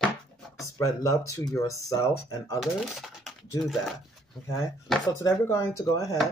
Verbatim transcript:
spread love to yourself and others, do that. Okay? So today we're going to go ahead